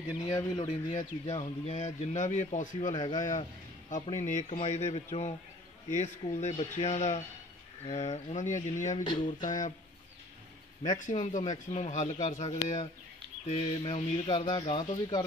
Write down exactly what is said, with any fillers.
ਜਿੰਨੀਆਂ ਵੀ ਲੋੜੀਂਦੀਆਂ ਚੀਜ਼ਾਂ ਹੁੰਦੀਆਂ ਆ, ਜਿੰਨਾ ਵੀ ਇਹ ਪੋਸੀਬਲ ਹੈਗਾ ਆ, ਆਪਣੀ ਨੇਕ ਕਮਾਈ ਦੇ ਵਿੱਚੋਂ ਇਸ ਸਕੂਲ ਦੇ ਬੱਚਿਆਂ ਦਾ ਉਹਨਾਂ ਦੀਆਂ ਜਿੰਨੀਆਂ ਵੀ ਜ਼ਰੂਰਤਾਂ ਆ ਮੈਕਸੀਮਮ ਤੋਂ ਮੈਕਸੀਮਮ ਹੱਲ ਕਰ ਸਕਦੇ ਆ। ਤੇ ਮੈਂ ਉਮੀਦ ਕਰਦਾ ਗਾਂ ਤੋਂ ਵੀ ਕਰ